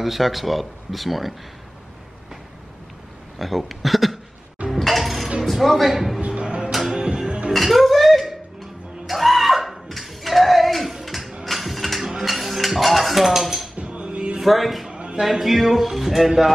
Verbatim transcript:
the sex about this morning. I hope. It's moving! It's moving! Ah! Yay! Awesome. Frank, thank you. And uh